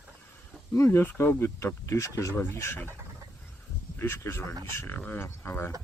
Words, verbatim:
Ну, я сказав би так, трішки жвавіший. Трішки жвавіший, але, але